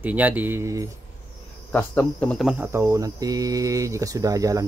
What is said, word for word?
Intinya di custom teman-teman, atau nanti jika sudah jalan